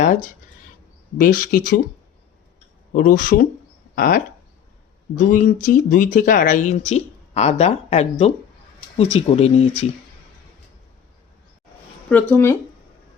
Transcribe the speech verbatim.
পেঁয়াজ, বেশ কিছু রসুন আর দু ইঞ্চি দুই থেকে আড়াই ইঞ্চি আদা একদম কুচি করে নিয়েছি। প্রথমে